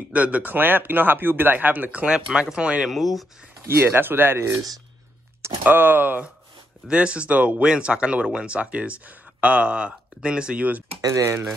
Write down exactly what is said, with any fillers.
the, the clamp. You know how people be like having the clamp the microphone and it move? Yeah, that's what that is. Uh, this is the windsock. I know what a windsock is. Uh, I think it's a U S B. And then